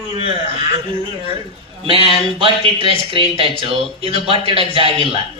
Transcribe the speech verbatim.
Man but ಇಟ್ರೆ screen touch, ಇದು but ಇಡಕ್ ಜಾಗಿಲ್ಲ.